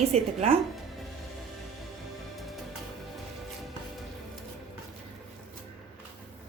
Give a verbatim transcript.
சேர்த்துக்கலாம்.